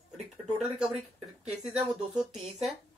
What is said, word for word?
Total recovery cases है वो दो सौ तीस है।